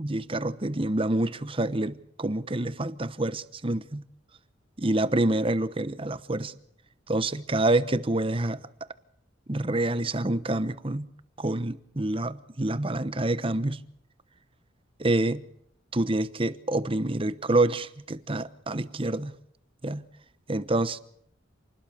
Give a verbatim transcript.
y el carro te tiembla mucho, o sea, le- como que le falta fuerza, ¿sí me entiendes? Y la primera es lo que le da la fuerza. Entonces, cada vez que tú vayas a a realizar un cambio con, con la, la palanca de cambios, eh, tú tienes que oprimir el clutch que está a la izquierda, ¿ya? Entonces,